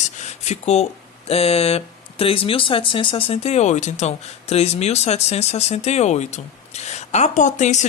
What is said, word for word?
ficou é, três mil setecentos e sessenta e oito. Então, três mil setecentos e sessenta e oito. A potência